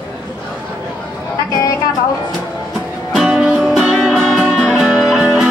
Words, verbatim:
大家加油！